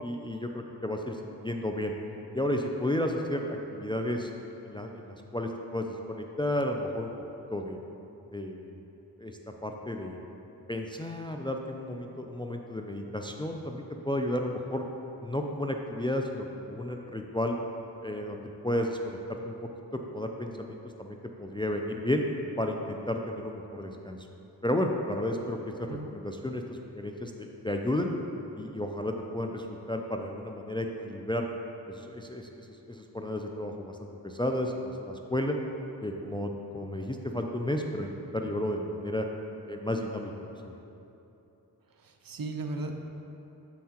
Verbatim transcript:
y, y yo creo que te vas a ir sintiendo bien. Y ahora, y si pudieras hacer actividades en, la- en las cuales te puedas desconectar, a lo mejor un poquito de, de esta parte de pensar, darte un momento, un momento de meditación, también te puede ayudar a lo mejor, no como una actividad, sino como un ritual eh, donde puedas desconectarte un poquito, como dar pensamientos, también te podría venir bien para intentar tener un mejor descanso. Pero bueno, la verdad espero que estas recomendaciones, estas sugerencias te, te ayuden y, y ojalá te puedan resultar para de alguna manera equilibrar pues, es- es- esas, esas jornadas de trabajo bastante pesadas, más en la escuela, que como, como me dijiste falta un mes, pero intentar llevarlo de la manera eh, más dinámica posible. Sí, la verdad